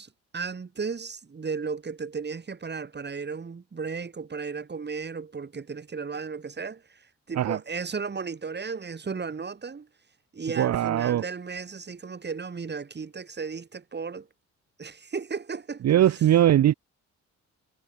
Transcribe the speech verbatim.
antes de lo que te tenías que parar para ir a un break o para ir a comer o porque tienes que ir al baño, lo que sea, tipo, Ajá. eso lo monitorean, eso lo anotan y al final Wow. del mes así como que no, mira, aquí te excediste por... Dios mío bendito.